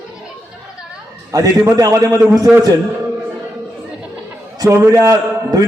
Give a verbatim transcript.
আজ ইতিমধ্যে আমাদের মধ্যে বুঝতে হচ্ছেন চৌমিরা দুই